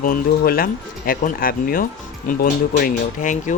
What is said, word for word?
বন্ধু হলাম, এখন আপনিও বন্ধু করে নিও। Thank you.